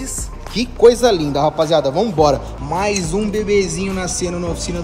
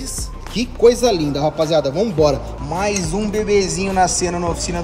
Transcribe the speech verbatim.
Que coisa linda, rapaziada. Vamos embora. Mais um bebezinho nascendo na oficina